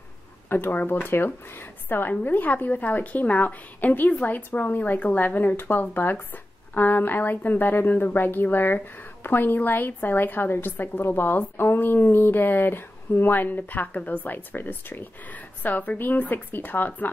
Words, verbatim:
adorable too. So I'm really happy with how it came out. And these lights were only like eleven or twelve bucks. Um, I like them better than the regular pointy lights. I like how they're just like little balls. Only needed one pack of those lights for this tree. So for being six feet tall, it's not